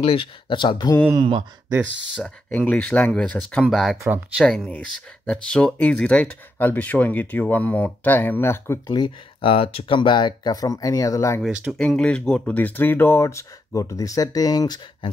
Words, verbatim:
English. That's all. Boom. This English language has come back from Chinese. That's so easy, right? I'll be showing it to you one more time uh, quickly. Uh, to come back uh, from any other language to English, go to these three dots, go to the settings, and